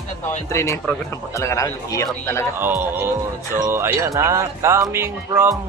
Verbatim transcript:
training program po talaga namin. Hirap talaga. Oo. So, ayan ha. Coming from